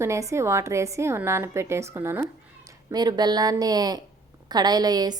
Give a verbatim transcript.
వేసి వాటర్ వేసి నానపెట్టేసుకున్నాను. మీరు బెల్లాన్ని కడాయిలో వేసి